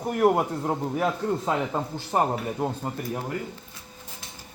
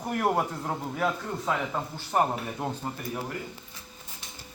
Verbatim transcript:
Хуёво ты зробив. Я открыл, Саня, там куш сала, блядь. Вон, смотри, я варил.